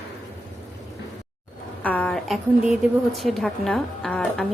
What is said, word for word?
আর এখন দিয়ে দেব হচ্ছে ঢাকনা। আর আমি